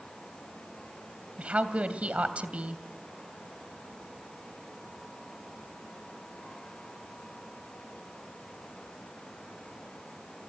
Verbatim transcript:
but how good he ought to be.